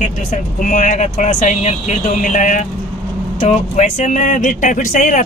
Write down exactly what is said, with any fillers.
दूसरा घुमाएगा, थोड़ा सा इंजन फिर दो मिलाया। तो वैसे में भी टाइफाइड सही रहा